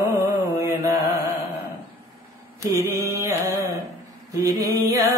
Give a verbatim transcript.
பிரிய பிரிய